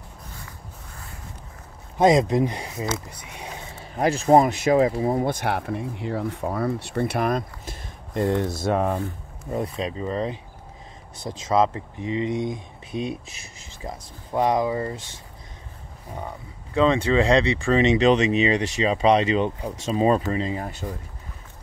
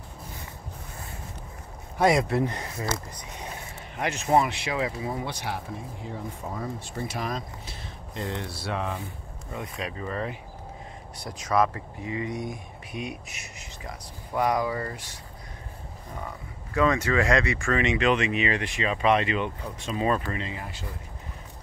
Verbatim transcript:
I have been very busy. I just want to show everyone what's happening here on the farm. Springtime. It is um, early February. It's a Tropic Beauty peach. She's got some flowers. Um, going through a heavy pruning building year this year. I'll probably do a, a, some more pruning actually.